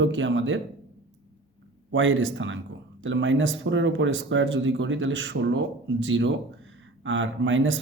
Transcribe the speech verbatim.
কি আমাদের ওয়াইয়ের স্থানাঙ্ক। তাহলে মাইনাস ফোরের ওপর স্কোয়ার যদি করি তাহলে ষোলো জিরো, আর মাইনাস